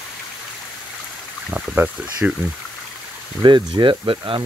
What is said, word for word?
Not the best at shooting vids yet, but I'm